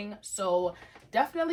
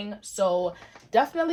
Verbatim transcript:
So definitely